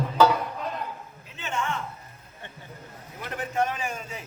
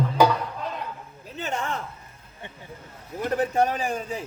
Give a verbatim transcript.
என்னடா இவன் பேர் தலைவலி